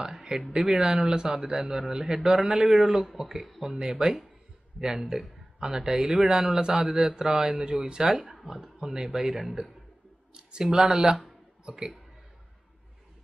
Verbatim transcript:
Head വീഴാനുള്ള സാധ്യത എന്ന് പറഞ്ഞാൽ ഹെഡ് ഒരെണ്ണല്ലേ വീഴുള്ളൂ. ഓക്കെ, ഒന്ന് ബൈ രണ്ട്. എന്നാൽ ടൈല് വീഴാനുള്ള സാധ്യത എത്ര എന്ന് ചോദിച്ചാൽ അത് ഒന്ന് ബൈ രണ്ട്. സിമ്പിളാണല്ലോ. ഓക്കെ.